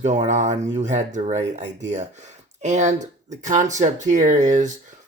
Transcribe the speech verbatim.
going on. You had the right idea. And the concept here is